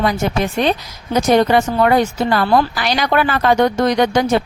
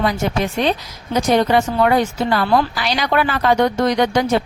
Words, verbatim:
అని చెప్పేసి ఇంకా చెరుకు రసం కూడా ఇస్తున్నాము. అయినా కూడా నాకు అదొద్దు ఇదొద్దు అని చెప్పి